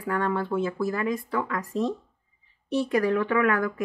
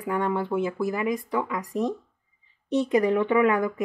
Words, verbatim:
Nada más voy a cuidar esto así y que del otro lado que